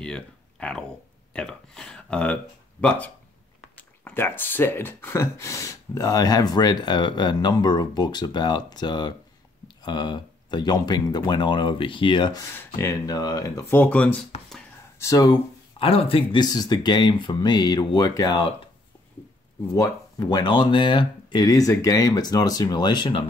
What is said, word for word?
here at all, ever. Uh, but that said, I have read a, a number of books about uh, uh, the yomping that went on over here in, uh, in the Falklands. So I don't think this is the game for me to work out what went on there. It is a game, it's not a simulation. I'm